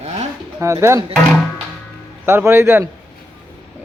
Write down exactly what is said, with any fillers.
হ্যাঁ দেন, তারপরেই দেন।